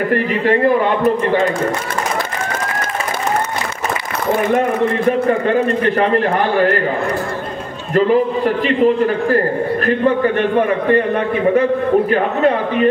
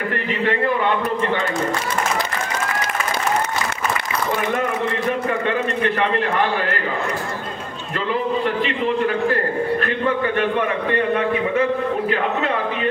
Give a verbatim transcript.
ऐसे ही जीतेंगे और आप लोग जिताएंगे। और अल्लाह रब्बुल इज्जत का करम इनके शामिल हाल रहेगा। जो लोग सच्ची सोच रखते हैं, खिदमत का जज्बा रखते हैं, अल्लाह की मदद उनके हक में आती है।